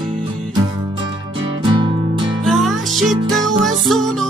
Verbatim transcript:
明日はその